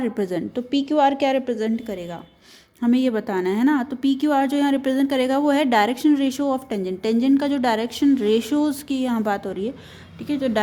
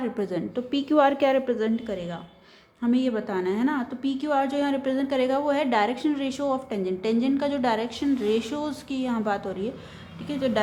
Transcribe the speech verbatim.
Represent, तो P Q R क्या represent करेगा हमें ये बताना है ना। तो पी क्यू आर जो यहाँ रिप्रेजेंट करेगा वो है direction ratio of tangent, tangent का जो डायरेक्शन रेशियोज़ की यहाँ बात हो रही है, ठीक है। तो